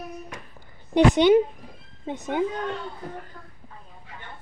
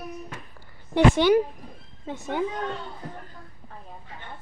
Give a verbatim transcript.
Listen. Listen.